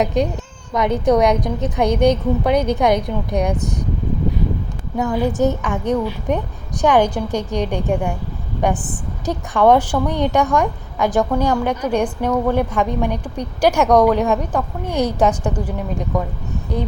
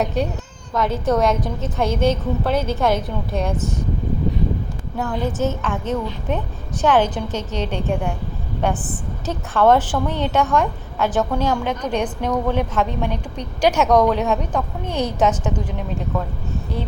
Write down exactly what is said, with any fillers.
থাকে বাড়িতেও একজনকে খাইয়ে দিয়ে ঘুম পাড়িয়ে দেখে আরেকজন উঠে গেছে, নাহলে যেই আগে উঠবে সে আরেকজনকে গিয়ে ডেকে দেয়। ব্যাস ঠিক খাওয়ার সময় এটা হয়, আর যখনই আমরা একটু রেস্ট নেবো বলে ভাবি, মানে একটু পিঠটা ঠেকাবো বলে ভাবি, তখনই এই কাজটা দুজনে মিলে করে। এই